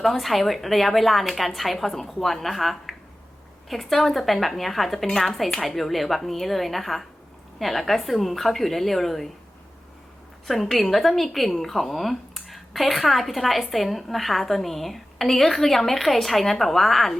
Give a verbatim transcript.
ต้องใช้ระยะเวลาในการใช้พอสมควรนะคะ texture มันจะเป็นแบบนี้ค่ะจะเป็นน้ำใสๆเหลวๆแบบนี้เลยนะคะเนี่ยแล้วก็ซึมเข้าผิวได้เร็วเลยส่วนกลิ่นก็จะมีกลิ่นของคล้ายๆพิทราเอสเซนส์นะคะตัวนี้อันนี้ก็คือยังไม่เคยใช้นะแต่ว่าอ่าน